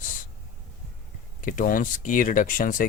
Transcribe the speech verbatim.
ketones की reduction से